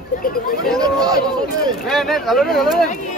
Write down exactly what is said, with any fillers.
नहीं नहीं